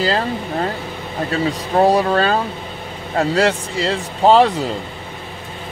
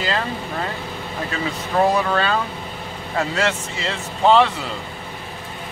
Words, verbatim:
Right? I can scroll it around, and this is positive.